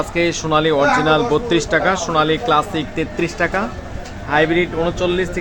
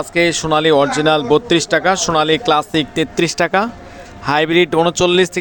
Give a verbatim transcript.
আজকে সোনালী অরিজিনাল বত্রিশ টাকা, সোনালী ক্লাসিক তেত্রিশ টাকা, হাইব্রিড উনচল্লিশ